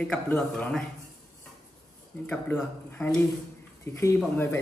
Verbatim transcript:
cái cặp lược của nó này, những cặp lược hai ly. Thì khi mọi người vệ